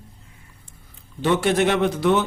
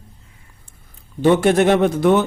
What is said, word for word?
दो के जगह पे तो दो